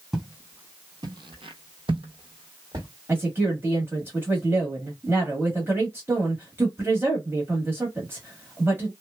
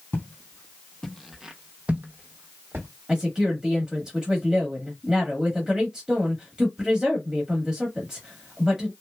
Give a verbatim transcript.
I secured the entrance, which was low and narrow, with a great stone to preserve me from the serpents. But